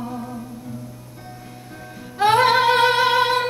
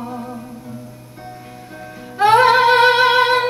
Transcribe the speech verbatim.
And